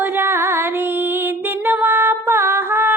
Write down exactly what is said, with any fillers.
रे दिनवा पहाड़